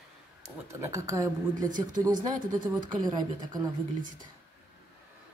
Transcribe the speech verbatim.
Вот она какая будет. Для тех, кто не знает, вот это вот кальраби, так она выглядит.